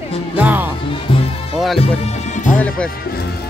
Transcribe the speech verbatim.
No. Órale pues. Órale pues.